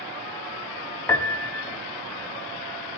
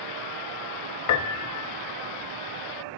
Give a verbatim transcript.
(no speech)